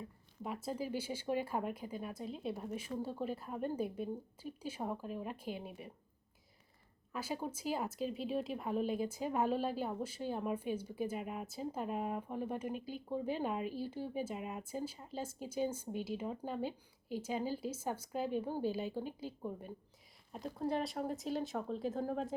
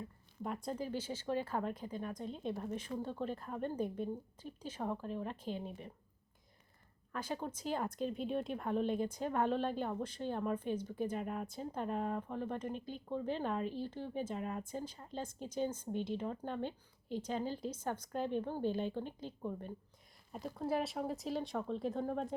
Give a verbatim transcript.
বাচ্চাদের বিশেষ করে খাবার খেতে না চাইলে এভাবে সুন্দর করে খাবেন, দেখবেন তৃপ্তি সহকারে ওরা খেয়ে নেবে। আশা করছি আজকের ভিডিওটি ভালো লেগেছে। ভালো লাগলে অবশ্যই আমার ফেসবুকে যারা আছেন তারা ফলো বাটনে ক্লিক করবেন, আর ইউটিউবে যারা আছেন শায়লাস কিচেন্স বিডি ডট নামে এই চ্যানেলটি সাবস্ক্রাইব এবং বেল আইকনে ক্লিক করবেন। এতক্ষণ যারা সঙ্গে ছিলেন সকলকে ধন্যবাদ।